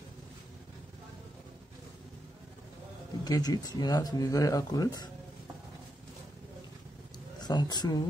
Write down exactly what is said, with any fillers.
to gauge it, you have to be very accurate. Some two